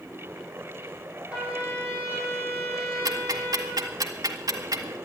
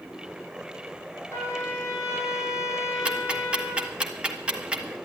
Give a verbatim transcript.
(no speech)